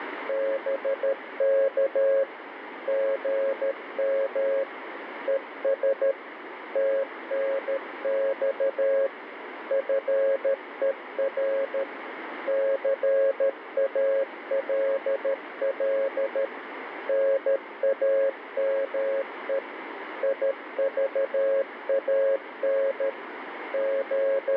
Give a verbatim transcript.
(no speech)